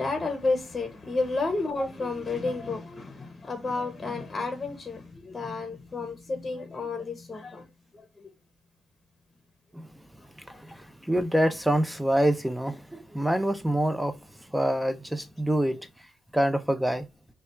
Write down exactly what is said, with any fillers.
Dad always said you learn more from reading book about an adventure than from sitting on the sofa. Your dad sounds wise, you know. Mine was more of uh, just do it kind of a guy.